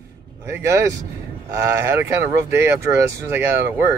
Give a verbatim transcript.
Hey guys, uh, I had a kind of rough day after as soon as I got out of work.